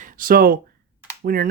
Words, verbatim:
So when you're